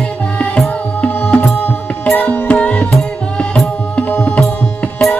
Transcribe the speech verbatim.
(no speech)